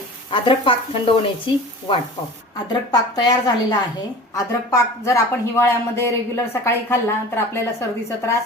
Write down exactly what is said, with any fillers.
अद्रक पाक थंड होण्याची वाट पाहू. अद्रक पाक तयार झालेला आहे. अद्रक पाक जर आपण हिवाळ्यामध्ये रेग्युलर सकाळी खाल्ला तर आपल्याला सर्दीचा त्रास